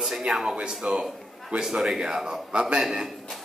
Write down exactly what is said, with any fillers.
Consegniamo questo, questo regalo, va bene?